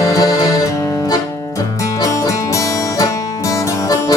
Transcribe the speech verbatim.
(no speech)